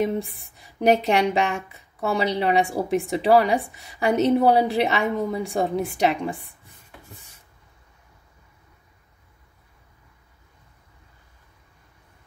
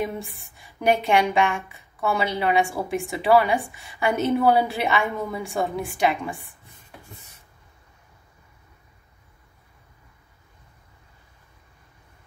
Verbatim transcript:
limbs, neck and back, commonly known as opisthotonus, and involuntary eye movements or nystagmus.